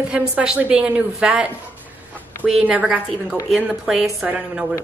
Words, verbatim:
With him especially being a new vet, we never got to even go in the place, so I don't even know what it